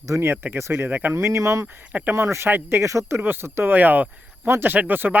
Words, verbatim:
দুনিয়া থেকে চলে যায়। কারণ মিনিমাম একটা মানুষ ষাট থেকে সত্তর বছর তো পঞ্চাশ ষাট বছর